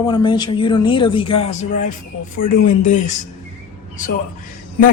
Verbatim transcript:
I want to mention you don't need a degas rifle for doing this. So